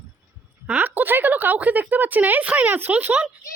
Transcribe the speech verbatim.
হ্যাঁ কোথায় গেল? কাউকে দেখতে পাচ্ছি না। এই সাইনাস শোন শোন,